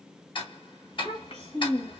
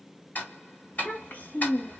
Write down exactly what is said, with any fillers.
Taxi.